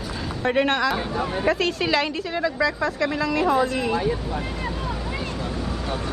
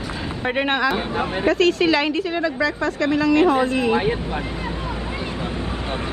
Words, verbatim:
Order ng ang kasi sila hindi sila nag-breakfast, kami lang ni Holly.